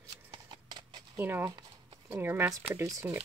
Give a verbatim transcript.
you know, when you're mass producing your